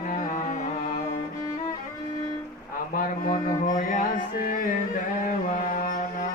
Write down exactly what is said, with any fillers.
আমার মন হইয়াছে দেওয়ানা।